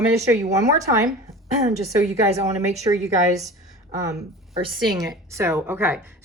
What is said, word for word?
I'm going to show you one more time, just so you guys, I want to make sure you guys um, are seeing it. So, okay.